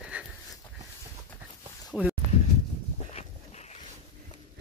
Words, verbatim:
오늘